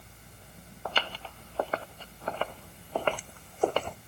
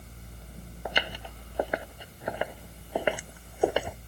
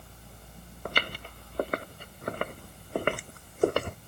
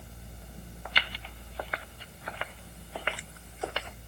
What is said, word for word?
(no speech)